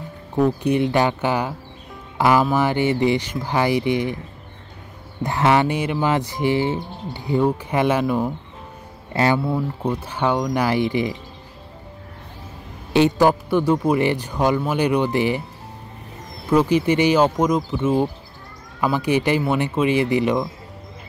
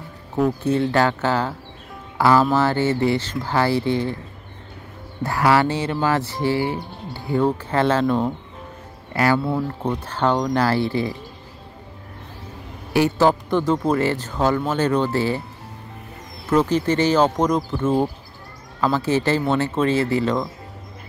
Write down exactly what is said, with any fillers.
কোকিল ডাকা আমারে দেশ ভাইরে, ধানের মাঝে ঢেউ খেলানো এমন কোথাও নাই রে। এই তপ্ত দুপুরে ঝলমলে রোদে প্রকৃতির এই অপরূপ রূপ আমাকে এটাই মনে করিয়ে দিল